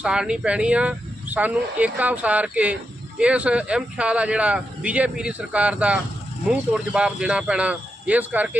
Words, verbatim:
ਸਾਰਨੀ ਪੈਣੀ ਆ। ਸਾਨੂੰ ਏਕਾ ਉਸਾਰ ਕੇ ਇਸ ਅਹਿਮਦ ਸ਼ਾਹ ਦਾ ਜਿਹੜਾ ਬੀਜੇਪੀ ਦੀ ਸਰਕਾਰ ਦਾ ਮੂੰਹ ਤੋੜ ਜਵਾਬ ਦੇਣਾ ਪੈਣਾ। ਇਸ ਕਰਕੇ